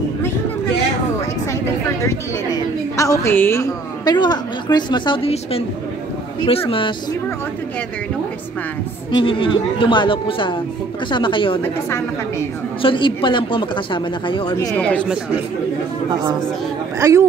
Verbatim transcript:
Mainam na yes. Ako. Excited for Dirty Linen. Ah, okay. Uh-oh. Pero Christmas, how do you spend we Christmas? Were, we were all together no Christmas. Mm-hmm. Dumalo po sa, kasama kayo? Magkasama kami. Oh. So, Eve pa lang po magkakasama na kayo or mismo yes. Christmas Day? Uh-oh. Are you